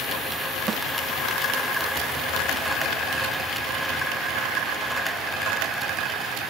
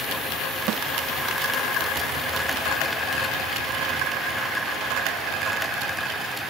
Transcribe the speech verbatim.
(no speech)